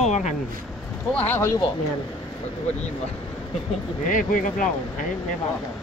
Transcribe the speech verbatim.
วางหันผมมาหาเขาอยู่บ่แม่นตัวนี้ยินวะเฮ้คุยกับเราให้แม่บ้าน